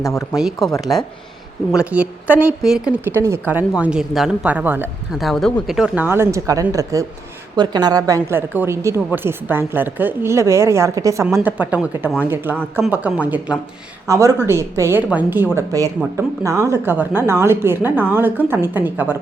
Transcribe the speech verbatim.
அந்த ஒரு மைக்கோவரில் உங்களுக்கு எத்தனை பேருக்கு கிட்ட நீங்கள் கடன் வாங்கியிருந்தாலும் பரவாயில்ல, அதாவது உங்கள்கிட்ட ஒரு நாலஞ்சு கடன் இருக்குது, ஒரு கனரா பேங்க்கில் இருக்குது, ஒரு இந்தியன் ஓவர்சீஸ் பேங்க்கில் இருக்குது, இல்லை வேறு யார்கிட்டே சம்மந்தப்பட்டவங்க கிட்ட வாங்கியிருக்கலாம், அக்கம் பக்கம் வாங்கியிருக்கலாம். அவர்களுடைய பெயர், வங்கியோட பெயர் மட்டும் நாலு கவர்னால் நாலு பேர்னால் நாலுக்கும் தனித்தனி கவர்